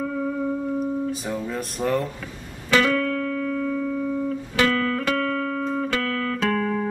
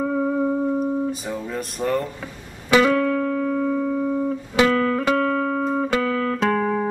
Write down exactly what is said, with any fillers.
So real slow.